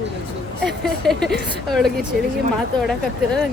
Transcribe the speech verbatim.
ಅವಳಿಗೆ ಚಳಿಗೆ ಮಾತಾಡೋಕ್ಕಾಗ್ತಿಲ್ಲ.